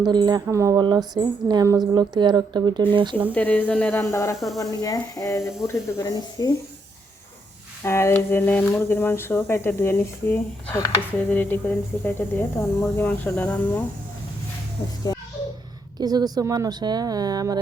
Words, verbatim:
আলহামদুলিল্লাহ আমরা ভালো আছি। নিয়ামজ ব্লগ থেকে আরো একটা ভিডিও নিয়ে আসলাম। তেরের জন্য রান্না বাড়া করবার নিয়ে এই যে বুটির দোকানে নিচ্ছি, আর এই যে মুরগির মাংস কাইটা ধুয়ে নিচ্ছি, সব কিছু রেডি করে নিচ্ছি কাইটা ধুয়ে। তখন মুরগির মাংসটা রান্না। আজকে কিছু কিছু মানুষে আমার